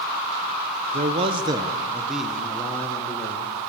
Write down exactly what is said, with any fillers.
There was, though, a bee alive and awake.